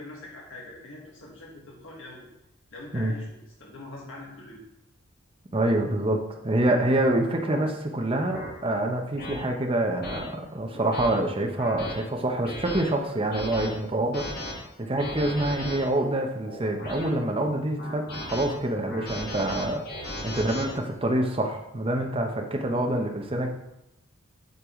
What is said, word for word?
لنفسك على حاجه، لكن هي بتحصل بشكل تلقائي قوي لو انت مم. عايش وبتستخدمها غصب عنك كل يوم. ايوه بالظبط، هي هي الفكره بس كلها. آه، انا في في حاجه كده، آه، انا الصراحه شايفها شايفها صح، بس بشكل شخصي يعني اللي هو ايه متواضع. في حاجه كده اسمها اللي هي عقده في اللسان. اول لما العقده دي تتفك خلاص كده يا باشا، انت انت دام انت في الطريق الصح، ما دام انت فكيت العقده اللي في لسانك